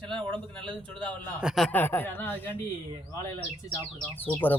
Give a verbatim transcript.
உடம்புக்கு நல்லதுன்னு சொல்லுதாவல்ல, அதான் அதுக்காண்டி வாழையில வச்சு சாப்பிடுறோம். சூப்பர்.